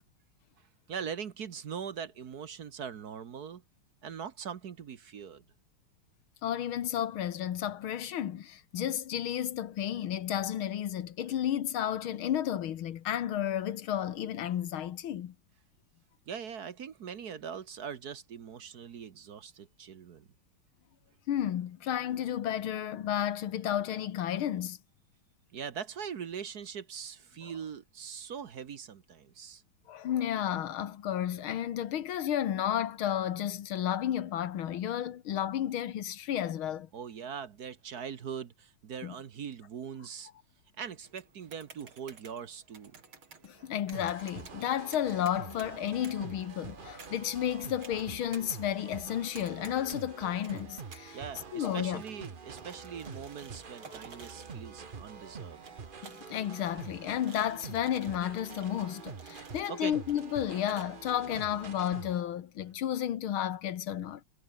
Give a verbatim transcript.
Yeah, letting kids know that emotions are normal and not something to be feared. Or even suppressed. And suppression just delays the pain, it doesn't erase it. It leads out in, in other ways like anger, withdrawal, even anxiety. Yeah, yeah, I think many adults are just emotionally exhausted children. Hmm, trying to do better, but without any guidance. Yeah, that's why relationships feel so heavy sometimes. Yeah, of course. And because you're not uh, just loving your partner, you're loving their history as well. Oh, yeah, their childhood, their unhealed wounds, and expecting them to hold yours too. Exactly. That's a lot for any two people, which makes the patience very essential and also the kindness. Yeah, So, yeah, especially especially in moments when kindness feels undeserved. exactly. And that's when it matters the most. Do you Okay, think people, yeah, talk enough about uh, like choosing to have kids or not?